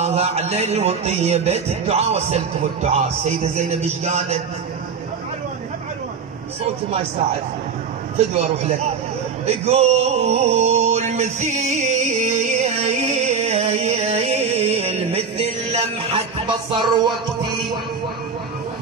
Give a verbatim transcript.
عليني وطيه بيت الدعاء وسلكم الدعاء. السيده زينب ايش قالت؟ صوتي ما يساعد فدوى اروح لك. يقول مثيل مثل لمحه بصر وقتي